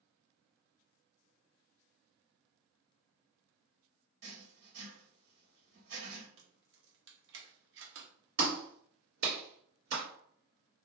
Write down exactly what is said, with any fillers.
(no speech)